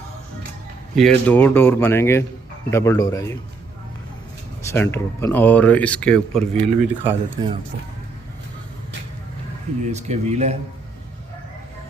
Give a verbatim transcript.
ये दो डोर बनेंगे, डबल डोर है ये, सेंटर ओपन। और इसके ऊपर व्हील भी दिखा देते हैं आपको। ये इसके व्हील है,